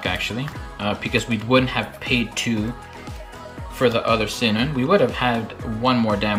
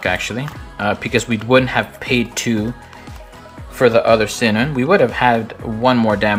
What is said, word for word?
actually, uh, because we wouldn't have paid two for the other Sinun. We would have had one more damage